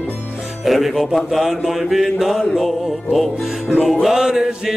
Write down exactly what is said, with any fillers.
El viejo pantano y Vinalopó, lugares